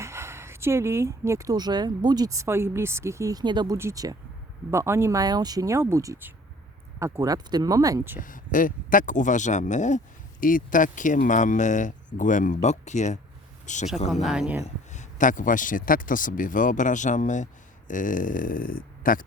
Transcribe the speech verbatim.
chcieli niektórzy budzić swoich bliskich i ich nie dobudzicie, bo oni mają się nie obudzić akurat w tym momencie. Tak uważamy i takie mamy głębokie przekonanie. przekonanie. Tak właśnie, tak to sobie wyobrażamy, tak